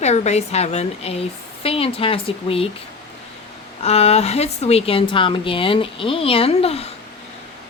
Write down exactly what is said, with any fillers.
Everybody's having a fantastic week. Uh, it's the weekend time again, and